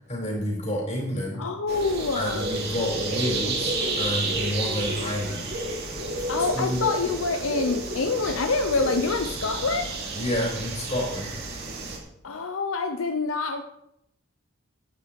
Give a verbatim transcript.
and then we've got England, and then we've got Oh. Wales and Northern Ireland. Oh, I thought you were in England. I didn't realize you're in Scotland. Yeah, in Scotland. Oh, I did not